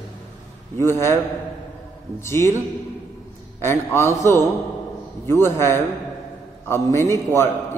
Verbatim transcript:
you have jeel, and also you have a many